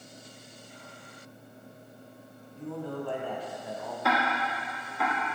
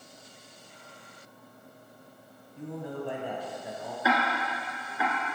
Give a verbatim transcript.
You will know by that that all